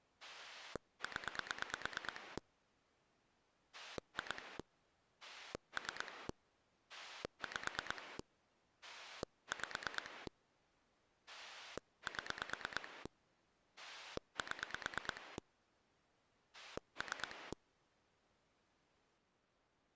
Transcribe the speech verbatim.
(no speech)